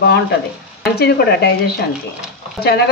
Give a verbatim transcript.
బాగుంటుంది, మంచిది కూడా డైజెషన్కి. శనగ